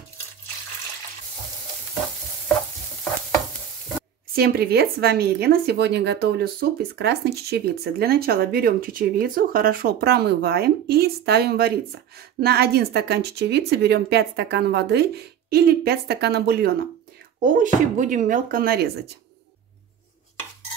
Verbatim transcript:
Всем привет, с вами Елена. Сегодня готовлю суп из красной чечевицы. Для начала берем чечевицу, хорошо промываем и ставим вариться. На один стакан чечевицы берем пять стаканов воды или пять стаканов бульона. Овощи будем мелко нарезать.